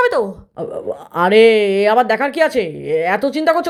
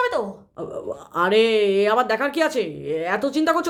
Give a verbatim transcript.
তো? আরে আবার দেখার কি আছে, এত চিন্তা করছো